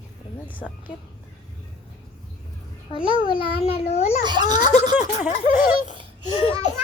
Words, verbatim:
Ayan, sakit. Wala, wala na lola.